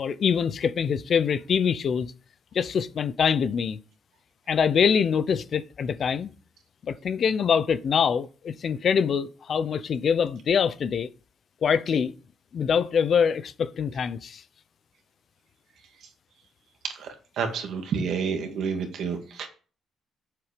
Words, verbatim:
or even skipping his favorite T V shows just to spend time with me. And I barely noticed it at the time, but thinking about it now, it's incredible how much he gave up day after day, quietly, without ever expecting thanks. Absolutely, I agree with you.